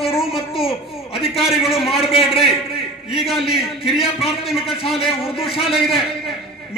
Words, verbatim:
ಮತ್ತು ಅಧಿಕಾರಿಗಳು ಮಾಡಬೇಡ್ರಿ. ಈಗ ಅಲ್ಲಿ ಕಿರಿಯ ಪ್ರಾಥಮಿಕ ಶಾಲೆ, ಉರ್ದು ಶಾಲೆ ಇದೆ.